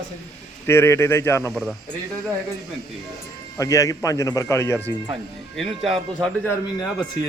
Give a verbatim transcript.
ਤੇ ਰੇਟ ਇਹਦਾ ਹੀ ਚਾਰ ਨੰਬਰ ਦਾ ਰੇਟ ਇਹਦਾ ਹੈਗਾ ਜੀ ਪੈਂਤੀ ਹਜ਼ਾਰ। ਅੱਗੇ ਆ ਗਈ ਪੰਜ ਨੰਬਰ ਕਾਲੀ ਜਰਸੀ ਜੀ। ਹਾਂਜੀ ਇਹਨੂੰ ਚਾਰ ਤੋਂ ਸਾਢੇ ਚਾਰ ਮਹੀਨੇ ਆ ਬੱਸੀ